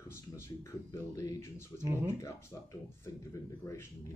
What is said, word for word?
customers who could build agents with mm-hmm. logic apps that don't think of integration